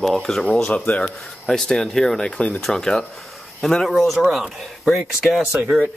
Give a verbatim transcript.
ball because it rolls up there. I stand here when I clean the trunk out, and then it rolls around. Brakes, gas, I hear it